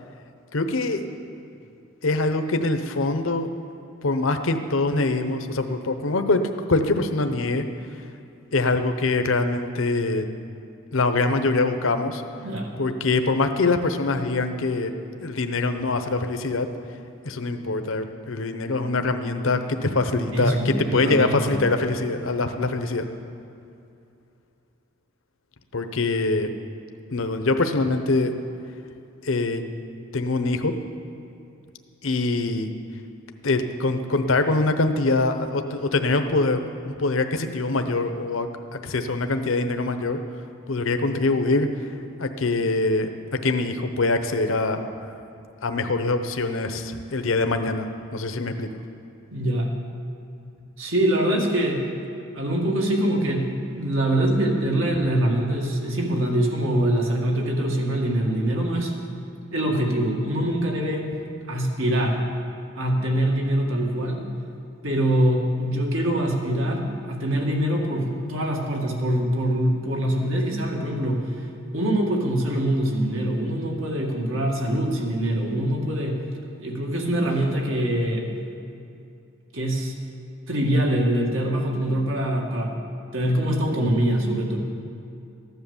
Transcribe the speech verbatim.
Creo que es algo que en el fondo, por más que todos neguemos, o sea, por, por más que cualquier, cualquier persona niegue, es algo que realmente la gran mayoría buscamos, porque por más que las personas digan que el dinero no hace la felicidad, eso no importa. El dinero es una herramienta que te facilita, que te puede llegar a facilitar la felicidad, la, la felicidad. Porque no, yo personalmente eh, tengo un hijo y te, con, contar con una cantidad o, o tener un poder, un poder adquisitivo mayor o acceso a una cantidad de dinero mayor podría contribuir a que, a que mi hijo pueda acceder a a mejores opciones el día de mañana. No sé si me explico. Ya. Sí, la verdad es que algo un poco así como que la verdad es que darle la herramienta es, es importante. Es como el acercamiento que yo tengo siempre al dinero. El dinero no es el objetivo. Uno nunca debe aspirar a tener dinero tal cual, pero yo quiero aspirar a tener dinero por todas las puertas, por, por, por las oportunidades que se abren. Por ejemplo, uno no puede conocer el mundo sin dinero, uno no puede comprar salud sin dinero, uno no puede... Yo creo que es una herramienta que, que es trivial el, el tener bajo tu control para, para tener como esta autonomía sobre todo.